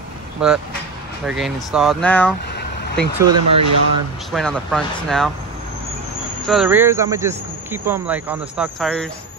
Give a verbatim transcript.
but they're getting installed now. I think two of them are already on. Just waiting on the fronts now. So the rears, I'm gonna just keep them like on the stock tires.